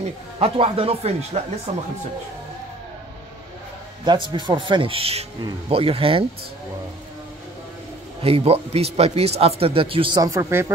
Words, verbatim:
هات واحده نو فينش. لا لسه ما خلصتش. That's before finish. Mm. Put your hand. Wow. Hey, piece by piece. After that, use sample paper.